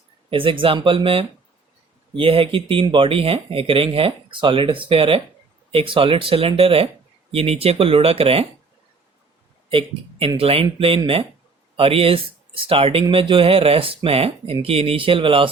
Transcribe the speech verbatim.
इस एग्जाम्पल में ये है कि तीन बॉडी हैं, एक रिंग है, एक सॉलिड स्फीयर है, एक सॉलिड सिलेंडर है, ये नीचे को लुढ़क रहे हैं एक इंक्लाइंड प्लेन में, और ये इस स्टार्टिंग में जो है रेस्ट में है, इनकी इनिशियल वेलोसिटी